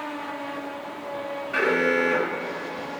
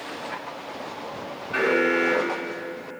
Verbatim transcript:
(no speech)